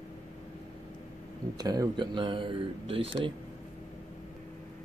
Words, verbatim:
Okay, we've got no D C.